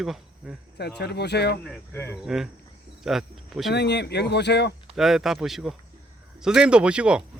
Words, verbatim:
이거. 네. 자, 저를 보세요. 네. 네. 자, 보시고. 선생님 여기 보세요. 자, 다 보시고. 선생님도 보시고.